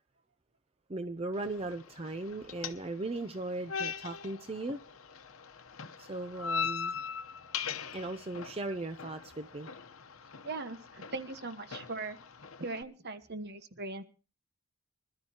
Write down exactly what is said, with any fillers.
I mean, we're running out of time, and I really enjoyed uh, talking to you. So, um, and also sharing your thoughts with me. Yes, thank you so much for your insights and your experience.